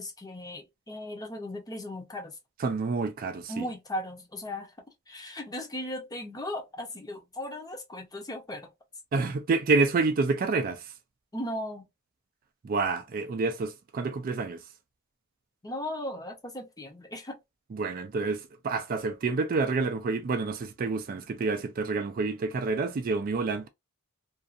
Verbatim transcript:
es que eh, los juegos de Play son muy caros, Son muy caros, sí. muy caros. O sea, los que yo tengo ha sido puros descuentos y ofertas. Ti- ¿Tienes jueguitos de carreras? No, Buah, eh, un día de estos, ¿cuándo cumples años? no, hasta septiembre. Bueno, entonces hasta septiembre te voy a regalar un jueguito. Bueno, no sé si te gustan, es que te iba a decir, te regalo un jueguito de carreras y llevo mi volante.